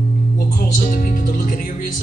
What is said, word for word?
will cause other people to look at areas